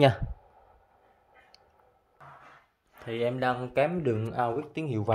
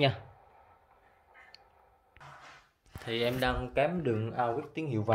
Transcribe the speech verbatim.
nha. Thì em đang cắm đường out tín hiệu vàng.